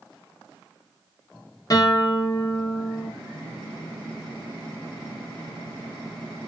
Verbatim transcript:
(no speech)